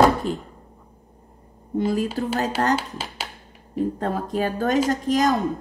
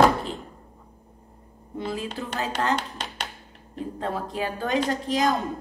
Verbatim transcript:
aqui. Um litro vai estar aqui. Então, aqui é dois, aqui é um.